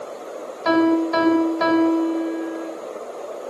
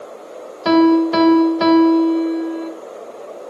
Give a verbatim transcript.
(no speech)